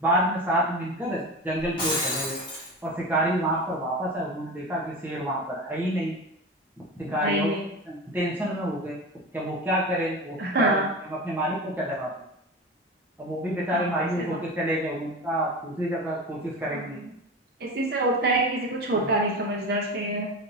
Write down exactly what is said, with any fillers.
बाद में साथ मिलकर जंगल की ओर चले गए और शिकारी वहां पर वापस आए। उन्होंने देखा कि शेर वहां पर है ही नहीं। शिकारी टेंशन में हो गए कि वो क्या करें, वो हम अपने मालिक को क्या जवाब दें। अब वो भी बेचारे मायूस होकर चले गए, उनका दूसरी जगह कोशिश करेंगे। इसी से होता है किसी को छोटा नहीं समझना चाहिए।